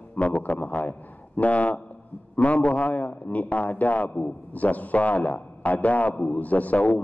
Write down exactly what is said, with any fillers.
mambo kama haya. Na mambo haya ni adabu za swala, adabu za saumu.